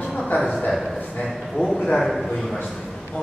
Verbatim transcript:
日の樽自体がですね、大下りと言いまして、